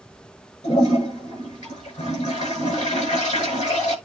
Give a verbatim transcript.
(no speech)